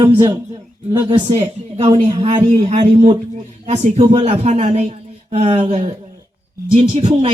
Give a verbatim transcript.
जों लोगोसे गावनि हारि हारिमु गासैखौबो लाफानानै दिन्थिफुंनाय